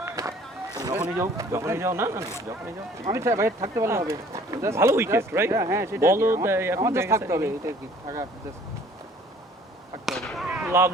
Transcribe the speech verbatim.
যখনই যাও যখনই যাও না না যখনই যাও আমি ভাই থাকতে পারলে হবে ভালো উইকেট রাইট হ্যাঁ সেটা বলো এখন থাকতে হবে এটা কি থাকা জাস্ট থাকতে হবে লাভ